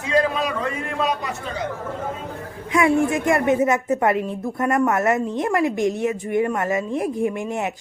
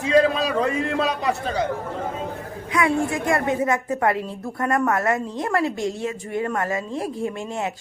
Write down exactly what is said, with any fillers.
হ্যাঁ, নিজেকে আর বেঁধে রাখতে পারিনি। দুখানা মালা নিয়ে মানে বেলিয়া জুঁয়ের মালা নিয়ে ঘেমে নিয়ে